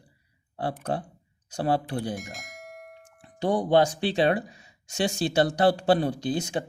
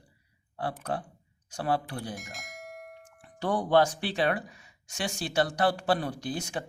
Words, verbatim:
आपका समाप्त हो जाएगा। तो वाष्पीकरण से शीतलता उत्पन्न होती है। इस